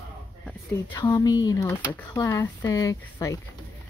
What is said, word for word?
Let's see, Tommy, you know, it's the classics, like